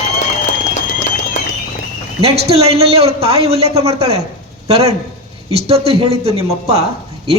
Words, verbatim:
next line ನಲ್ಲಿ ಅವ್ರ ತಾಯಿ ಉಲ್ಲೇಖ ಮಾಡ್ತಾಳೆ, ಕರಣ್ ಇಷ್ಟೊತ್ತು ಹೇಳಿದ್ದು ನಿಮ್ಮಪ್ಪ